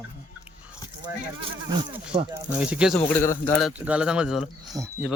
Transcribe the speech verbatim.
केस मोकळे करा, गाला गाला चांगला झाला.